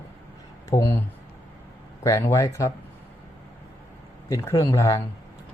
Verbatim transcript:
พงแขวนไว้ครับเป็นเครื่องราง